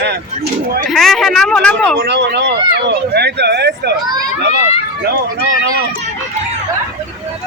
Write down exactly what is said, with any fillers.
হ্যাঁ হ্যাঁ নামো নামো নামো নামো এই তো এই তো নামো নামো নামো নামো